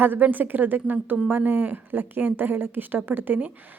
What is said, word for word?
Husband ಸಿಕ್ಕಿರೋದಕ್ಕೆ ನಂಗೆ ತುಂಬಾ lucky ಅಂತ ಹೇಳೋಕ್ಕೆ ಇಷ್ಟಪಡ್ತೀನಿ.